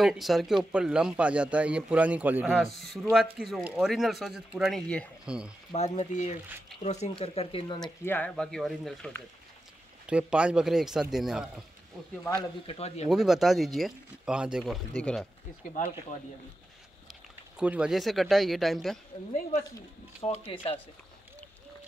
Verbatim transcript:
तो सर के ऊपर लंप आ जाता है, ये पुरानी क्वालिटी है। शुरुआत की जो ओरिजिनल सोजत पुरानी ये है, बाद में तो ये क्रॉसिंग कर करके इन्होंने किया है, बाकी ओरिजिनल सोजत। तो ये पांच बकरे एक साथ देने हैं आपको। उसके बाल अभी कटवा दिया, वो भी बता दीजिए। हाँ देखो दिख रहा है, इसके बाल कटवा दिया अभी। कुछ वजह से कटा है ये टाइम पे? नहीं, बस शौक के हिसाब से।